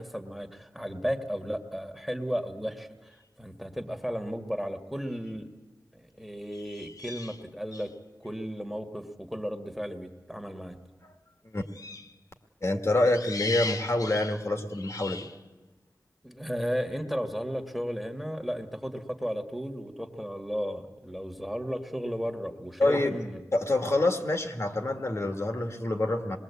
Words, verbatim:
يحصل معاك، عاجباك او لا، حلوه او وحشه. فانت هتبقى فعلا مجبر على كل إيه، كلمه بتتقال لك، كل موقف وكل رد فعل بيتعمل معاك. مم. يعني انت رأيك اللي هي محاولة يعني وخلاص، خد المحاولة دي. آه، انت لو ظهر لك شغل هنا، لا انت خد الخطوه على طول وتوكل على الله. لو ظهر لك شغل بره وشايف طيب ان... ط- طب خلاص ماشي، احنا اعتمدنا اللي لو ظهر لك شغل بره في مكان